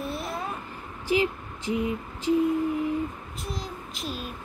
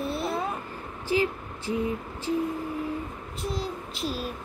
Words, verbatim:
Chip, chip, chip. Chip, chip.